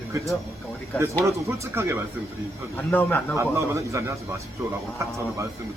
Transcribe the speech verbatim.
그죠? 그러니까 어디까지. 근데 저는 좀 솔직하게 말씀드린 편이에요. 안 나오면 안 나올 것 안 나오면 이 자리 하지 마십시오 라고 아. 딱 저는 말씀을